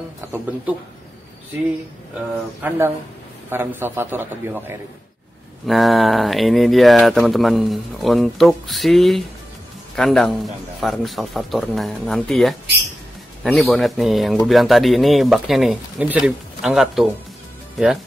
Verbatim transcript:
atau bentuk si uh, kandang Paranthropus atau biawak air ini. Nah, ini dia teman-teman untuk si kandang, kandang. Paranthropus nah, nanti ya. Nah, ini bonet nih yang gue bilang tadi, ini baknya nih. Ini bisa diangkat tuh, ya.